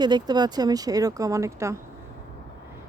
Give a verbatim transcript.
দেখতে পাচ্ছি আমি সেই রকম অনেকটা